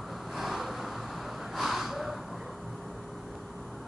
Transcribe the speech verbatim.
(no speech)